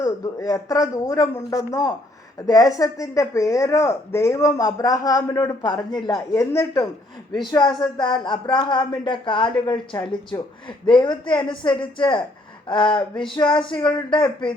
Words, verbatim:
എത്ര ദൂരമുണ്ടെന്നോ ദേശത്തിൻ്റെ പേരോ ദൈവം അബ്രാഹാമിനോട് പറഞ്ഞില്ല. എന്നിട്ടും വിശ്വാസത്താൽ അബ്രാഹാമിൻ്റെ കാലുകൾ ചലിച്ചു. ദൈവത്തെ അനുസരിച്ച് വിശ്വാസികളുടെ